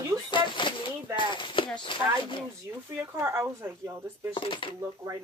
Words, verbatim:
you said to me that yes, I use you for your car, I was like, yo, this bitch needs to look right